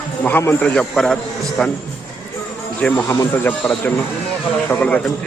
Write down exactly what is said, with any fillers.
মহামন্ত্র জপ করার স্থান, যে মহামন্ত্র জপ করার জন্য সকলে দেখেন